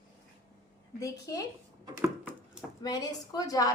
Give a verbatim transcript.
देखिए मैंने इसको जार